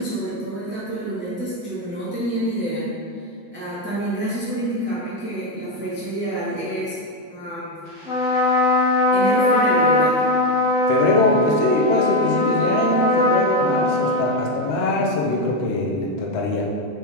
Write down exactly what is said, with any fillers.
sobre todo el dato de los lentes, yo no tenía ni idea. Ah, también gracias por indicarme que la fecha ideal es ah, enero, febrero, ¿verdad? Febrero, pues sí, puede ser principios de año, febrero, marzo, hasta, hasta marzo, yo creo que le trataría